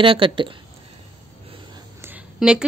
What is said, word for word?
கட்டு neck